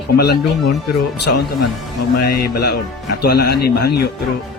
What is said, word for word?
Kumalandungon pero saon taman may balaod. Ato lang ani mahangyo pero